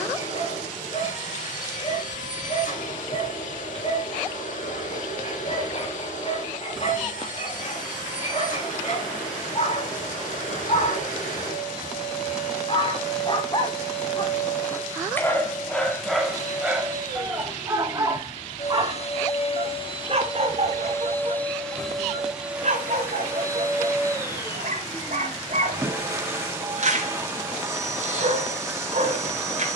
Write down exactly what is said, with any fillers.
(no speech)